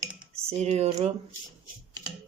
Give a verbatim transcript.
seriyorum.